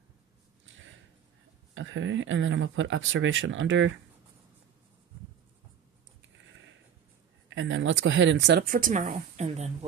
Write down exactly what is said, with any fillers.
Okay, and then I'm going to put observation under. And then let's go ahead and set up for tomorrow, and then we'll